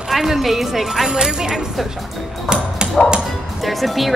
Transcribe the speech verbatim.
I'm amazing. I'm literally, I'm so shocked right now. There's a B